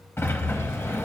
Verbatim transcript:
(no speech)